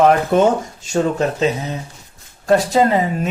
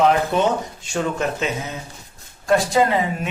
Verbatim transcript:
पाठ को शुरू करते हैं। क्वेश्चन है,